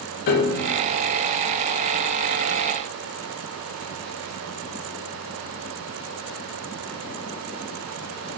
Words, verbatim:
(no speech)